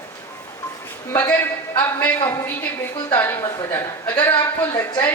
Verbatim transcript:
मगर अब मैं कहूँगी कि बिल्कुल ताली मत बजाना। अगर आपको लग जाए